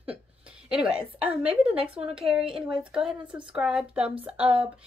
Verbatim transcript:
Anyways, um, maybe the next one will carry. Anyways, go ahead and subscribe, thumbs up,